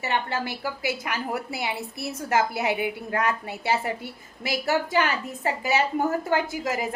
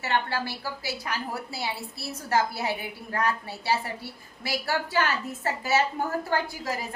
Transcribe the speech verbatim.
तर आपला मेकअप काही छान होत नाही आणि स्किन सुद्धा आपली हायड्रेटिंग राहत नाही. त्यासाठी मेकअपच्या आधी सगळ्यात महत्त्वाची गरज